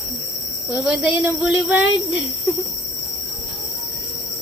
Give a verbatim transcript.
Pupunta yun ng Boulevard.